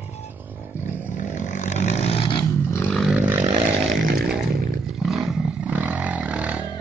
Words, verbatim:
(no speech)